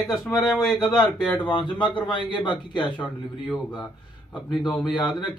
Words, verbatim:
Customer है वो एक हजार रुपया एडवांस जमा करवाएंगे, बाकी कैश ऑन डिलीवरी होगा। अपनी दो में याद रखिए।